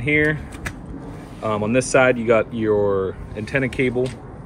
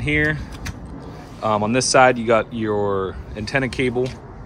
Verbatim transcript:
Here um, on this side, you got your antenna cable